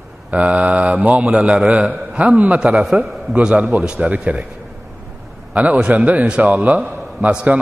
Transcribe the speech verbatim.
muomalalari hamma tarafi go'zal bo'lishlari kerak. Ana o'shanda inshaalloh maskan